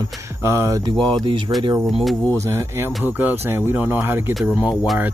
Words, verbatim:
uh, do all these radio removals and amp hookups, and we don't know how to get the remote wire